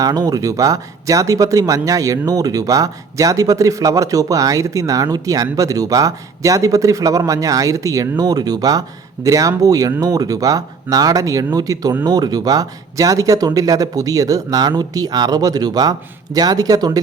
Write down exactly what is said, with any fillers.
നാനൂറ് രൂപ, ജാതിപത്രി മഞ്ഞ എണ്ണൂറ് രൂപ, ജാതിപത്രി ഫ്ലവർ ചുവപ്പ് ആയിരത്തി നാനൂറ്റി അൻപത് രൂപ, ജാതിപത്രി ഫ്ലവർ മഞ്ഞ ആയിരത്തി എണ്ണൂറ് രൂപ, ഗ്രാമ്പൂ എണ്ണൂറ് രൂപ, നാടൻ എണ്ണൂറ്റി തൊണ്ണൂറ് രൂപ, ജാതിക്ക തൊണ്ടില്ലാതെ പുതിയത് നാനൂറ്റി അറുപത് രൂപ, ജാതിക്ക തൊണ്ടിൽ